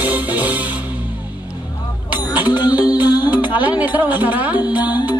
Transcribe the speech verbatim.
అలా నిద్ర పోతారా?